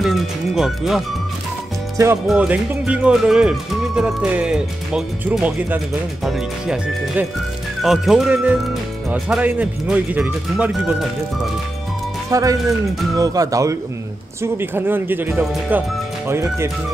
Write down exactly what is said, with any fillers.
죽은 것 같고요. 제가 뭐 냉동빙어를 빅민들한테 먹이, 주로 먹인다는 거는 다들 익히 아실 텐데, 어, 겨울에는 어, 살아있는 빙어의 계절이죠. 두 마리 죽어서는요, 두 마리. 살아있는 빙어가 나올 음, 수급이 가능한 계절이다 보니까 어, 이렇게 빙어